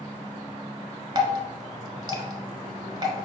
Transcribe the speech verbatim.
(no speech)